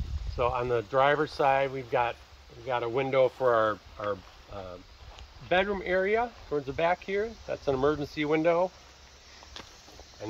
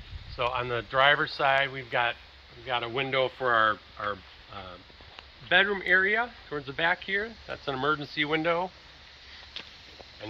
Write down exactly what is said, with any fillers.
So on the driver's side, we've got we've got a window for our, our uh, bedroom area towards the back here. That's an emergency window.